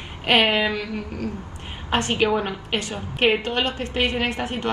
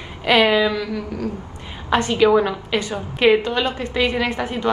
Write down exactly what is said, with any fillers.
Eh, así que bueno, eso, que todos los que estéis en esta situación